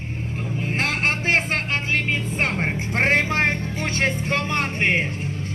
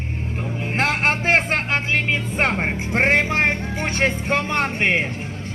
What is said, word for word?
На Одеса Unlimited Summer приймають участь команди